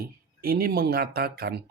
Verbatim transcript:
ini mengatakan